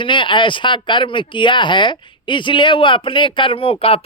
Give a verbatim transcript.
ने ऐसा कर्म किया है इसलिए वो अपने कर्मों का